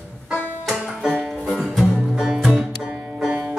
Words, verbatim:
(no speech)